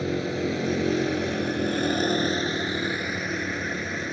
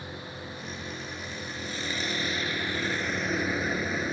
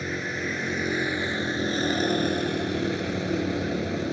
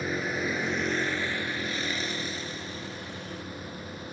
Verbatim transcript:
(no speech)